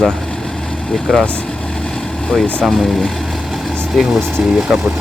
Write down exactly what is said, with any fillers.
якраз тої самої стиглості, яка потрібна.